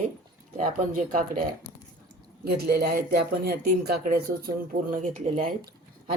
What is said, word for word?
ते आपण जे काकड्या घेतलेल्या आहेत ते आपण ह्या तीन काकड्या चोचून पूर्ण घेतलेल्या आहेत